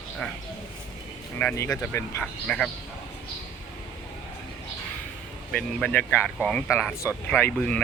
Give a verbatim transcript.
ทางด้านนี้ก็จะเป็นผักนะครับเป็นบรรยากาศของตลาดสดไพรบึง